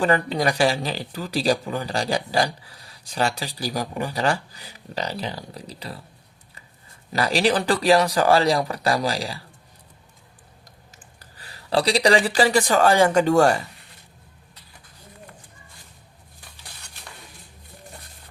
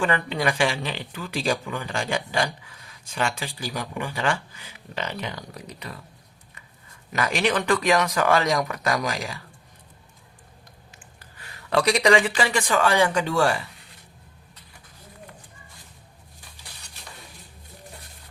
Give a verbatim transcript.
penyelesaiannya itu tiga puluh derajat dan seratus lima puluh derajat begitu. Nah, ini untuk yang soal yang pertama ya. Oke, kita lanjutkan ke soal yang kedua.